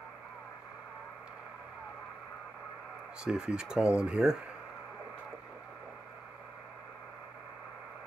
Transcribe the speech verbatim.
See if he's calling here.